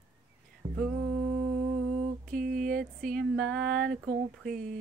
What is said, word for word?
Vous qui étiez mal compris.